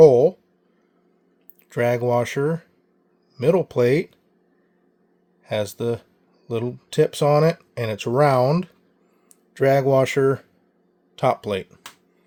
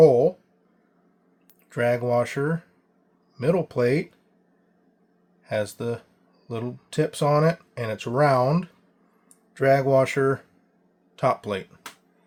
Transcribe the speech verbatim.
hole, drag washer, middle plate, has the little tips on it, and it's round, drag washer, top plate.